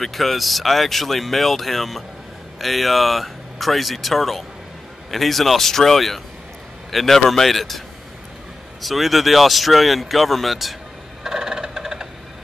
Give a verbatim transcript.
because I actually mailed him a uh, crazy turtle, and he's in Australia. It never made it. So either the Australian government